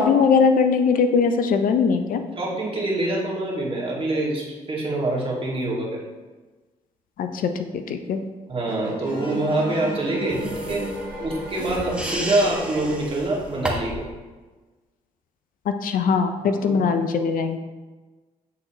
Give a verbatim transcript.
Shopping वगैरह करने के लिए कोई ऐसा जगह नहीं है क्या? शॉपिंग के लिए ले जाता हूँ ना अभी मैं, अगले स्टेशन हमारा शॉपिंग ही होगा फिर। अच्छा ठीक है ठीक है। हाँ तो वो वहाँ पे आप चले गए, ठीक है। उसके बाद आप सीधा आप लोग निकलना मनाली को। अच्छा हाँ, फिर तो मनाली चले जाएंगे।